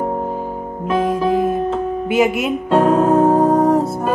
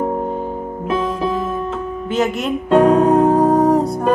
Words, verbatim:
मेरे भी अगेन पास